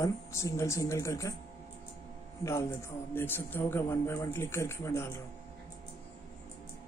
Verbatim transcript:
Single single करके डाल देता हूँ। देख सकते हो कि वन बाय वन क्लिक करके मैं डाल रहा हूँ।